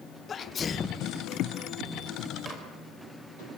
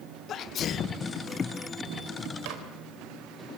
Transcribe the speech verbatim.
(no speech)